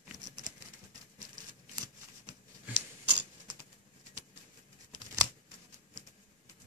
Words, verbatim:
(no speech)